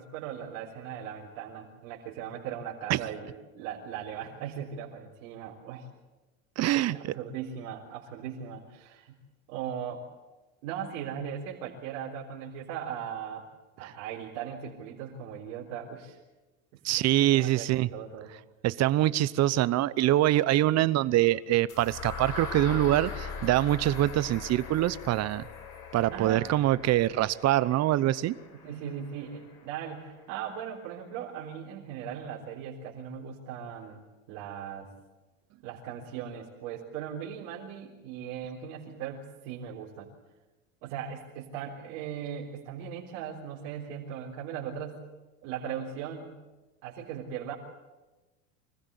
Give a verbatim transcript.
Pero la, la escena de la ventana en la que se va a meter a una casa y la, la levanta y se tira por encima. Uy, absurdísima, absurdísima. O, no, sí, dale, es que cualquiera, o sea, cuando empieza a, a gritar en circulitos como idiota, uy, es, es Sí, sí, demasiado sí. chistoso. Está muy chistosa, ¿no? Y luego hay, hay una en donde eh, para escapar creo que de un lugar da muchas vueltas en círculos para, para poder Ajá. como que raspar, ¿no? O algo así. Sí, sí, sí, sí. Dale. Ah, bueno, por ejemplo, a mí en general en las series casi no me gustan las, las canciones, pues, pero en Billy y Mandy y en Phineas y Ferb sí me gustan. O sea, es- están, eh, están bien hechas, no sé, siento. En cambio, las otras, la traducción hace que se pierda.